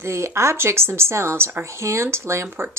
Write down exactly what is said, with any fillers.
The objects themselves are hand Lamport